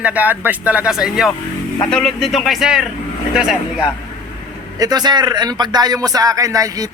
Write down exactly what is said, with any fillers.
nag-a-advise talaga sa inyo. Katulad nitong kay sir. Ito sir, liga. Ito sir, anong pagdayo mo sa akin, nakikita